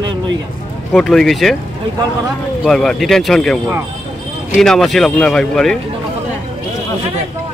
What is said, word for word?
ক'ত লৈ গৈছে বাৰ বাৰ ডিটেনশ্যন কেম্প কি নাম আছিল আপোনাৰ ভাই বোৱাৰীৰ